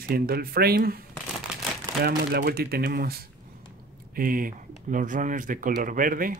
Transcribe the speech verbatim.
siendo el frame. Le damos la vuelta y tenemos eh, los runners de color verde.